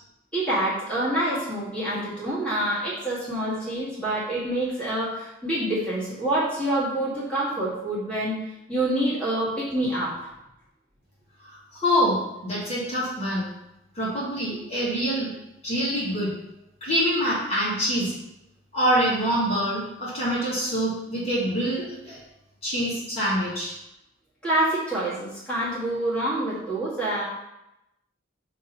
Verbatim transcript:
It adds a nice smoky undertone. Uh, it's a small change, but it makes a big difference. What's your go-to comfort food when you need a pick-me-up? Oh, that's a tough one. Probably a real, really good creamy mac and cheese, or a warm bowl of tomato soup with a grilled uh, cheese sandwich. Classic choices. Can't go wrong with those. Uh,